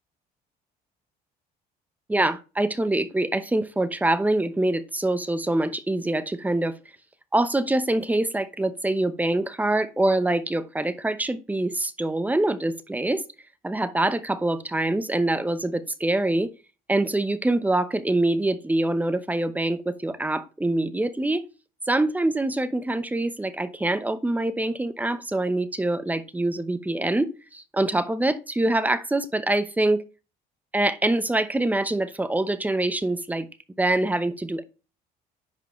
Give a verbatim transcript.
Yeah, I totally agree. I think for traveling, it made it so, so, so much easier to kind of also just in case, like, let's say your bank card or like your credit card should be stolen or displaced. I've had that a couple of times and that was a bit scary. And so you can block it immediately or notify your bank with your app immediately. Sometimes in certain countries, like I can't open my banking app, so I need to like use a V P N on top of it to have access. But I think uh, and so I could imagine that for older generations, like then having to do